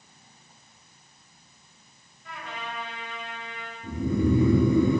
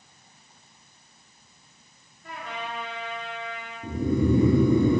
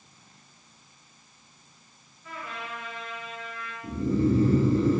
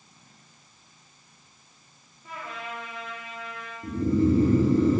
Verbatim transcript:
(no speech)